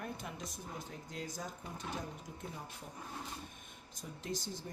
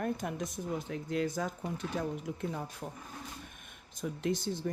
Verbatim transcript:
right, and this is was like the exact quantity I was looking out for. So this is going